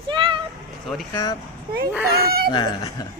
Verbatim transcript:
สวัสดีครับอ่า